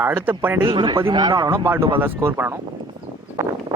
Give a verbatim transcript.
அடுத்த பன்னெண்டுக்கு இன்னும் பதிமூணு நாள் ஆகணும். பால் டு பால் தான் ஸ்கோர் பண்ணணும்.